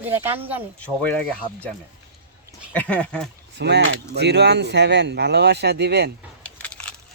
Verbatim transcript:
যেটা কান জানে সবার আগে হাত জানে। সুমাইয়া জিরো ওয়ান সেভেন ভালোবাসা দিবেন।